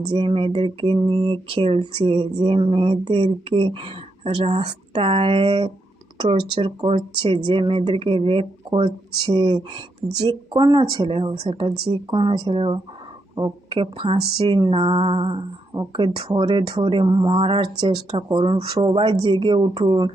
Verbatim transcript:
যে মেয়েদেরকে নিয়ে খেলছে, যে মেয়েদেরকে রাস্তায় টর্চার করছে, যে মেয়েদেরকে রেপ করছে, যে কোনো ছেলে হোক, সেটা যে কোনো ছেলে হোক, ওকে ফাঁসি না, ওকে ধরে ধরে মারার চেষ্টা করুন। সবাই জেগে উঠুন।